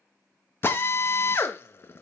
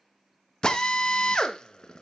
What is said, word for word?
(no speech)